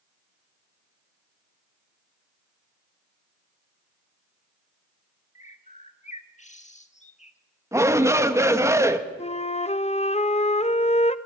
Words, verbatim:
Un, dos, tres, ¡eh!